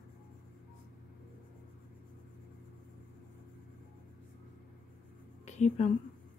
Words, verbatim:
Keep them